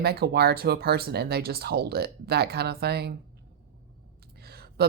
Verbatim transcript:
make a wire to a person and they just hold it, that kind of thing. But